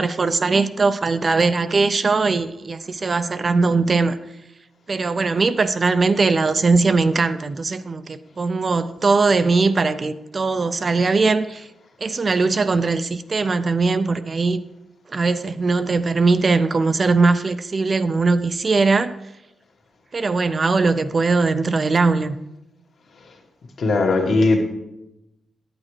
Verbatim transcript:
reforzar esto, falta ver aquello y, y así se va cerrando un tema. Pero bueno, a mí personalmente la docencia me encanta, entonces como que pongo todo de mí para que todo salga bien. Es una lucha contra el sistema también, porque ahí a veces no te permiten como ser más flexible como uno quisiera, pero bueno, hago lo que puedo dentro del aula. Claro, y